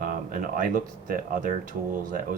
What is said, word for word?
Um, and I looked at other tools that O